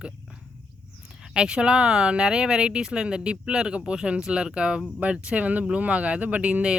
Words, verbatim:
இருக்குது. ஆக்சுவலாக நிறைய வெரைட்டிஸில் இந்த டிப்பில் இருக்க போர்ஷன்ஸில் இருக்க பட்ஸே வந்து ப்ளூம் ஆகாது. பட் இந்த